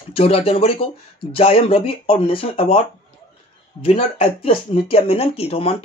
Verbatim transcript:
चौदह जनवरी को जयम रवि और नेशनल अवार्ड विनर एक्ट्रेस नित्या मेनन की रोमांटिक